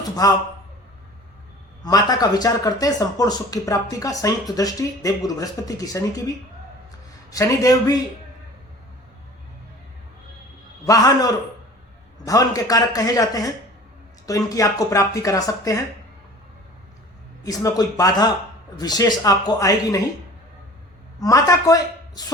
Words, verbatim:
भाव माता का विचार करते हैं संपूर्ण सुख की प्राप्ति का। संयुक्त दृष्टि देवगुरु बृहस्पति की, शनि की भी। शनिदेव भी वाहन और भवन के कारक कहे जाते हैं, तो इनकी आपको प्राप्ति करा सकते हैं। इसमें कोई बाधा विशेष आपको आएगी नहीं। माता को